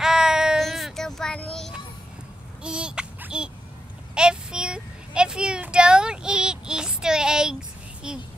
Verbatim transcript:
Um, Easter Bunny. Eat, eat. If you if you don't eat Easter eggs, you